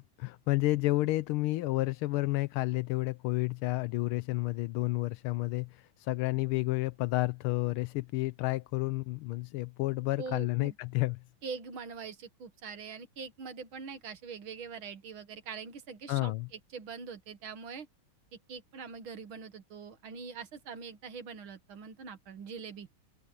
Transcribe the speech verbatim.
म्हणजे जेवढे तुम्ही वर्षभर नाही खाल्ले, तेवढ्या कोविडच्या ड्युरेशनमध्ये दोन वर्षामध्ये सगळ्यांनी वेगवेगळे पदार्थ, रेसिपी ट्राय करून म्हणजे पोटभर हो, खाल्लं नाही हो. का त्यावेळेस? केक बनवायचे खूप सारे आणि केकमध्ये पण नाही का असे वेगवेगळे व्हरायटी वगैरे कारण की सगळे शॉप हां. केकचे बंद होते. त्यामुळे ते केक पण आम्ही घरी बनवत होतो आणि असंच आम्ही एकदा हे बनवलं होतं म्हणतो ना आपण जिलेबी.